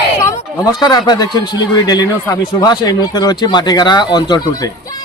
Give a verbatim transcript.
নমস্কার, আপনারা দেখছেন শিলিগুড়ি ডেইলি নিউজ। আমি সুভাষ। এই মুহূর্তে রয়েছে মাটিগাড়া অঞ্চল টুতে।